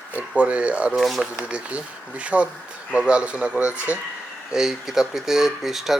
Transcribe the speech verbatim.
এরপরে আরও আমরা যদি দেখি বিশদভাবে আলোচনা করেছে এই কিতাবটিতে পৃষ্ঠার